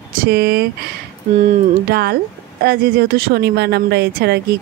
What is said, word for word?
হচ্ছে ডাল। আজ যেহেতু শনিবার আমরা এছাড়া কি